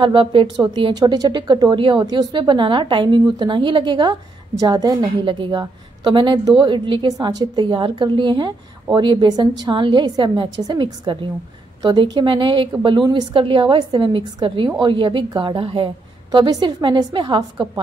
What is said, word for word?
हलवा plates होती हैं, छोटी छोटी कटोरियाँ होती हैं, उसमें बनाना टाइमिंग उतना ही लगेगा, ज़्यादा नहीं लगेगा। तो मैंने दो इडली के सांचे तैयार कर लिए हैं और ये बेसन छान लिया, इसे अब मैं अच्छे से मिक्स कर रही हूँ। तो देखिए मैंने एक बलून विस्कर लिया हुआ, इससे मैं मिक्स कर रही हूँ और ये अभी गाढ़ा है। तो अभी सिर्फ मैंने इसमें हाफ कप